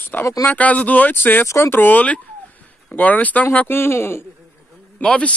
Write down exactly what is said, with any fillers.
Estava na casa do oitocentos controle. Agora nós estamos já com novecentos.